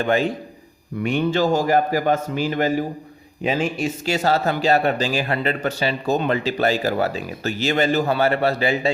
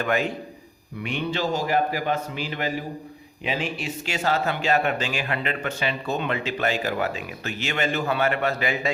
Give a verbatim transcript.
भाई मीन जो हो गया आपके पास मीन वैल्यू, यानी इसके साथ हम क्या कर देंगे हंड्रेड परसेंट को मल्टीप्लाई करवा देंगे, तो ये वैल्यू हमारे पास डेल्टा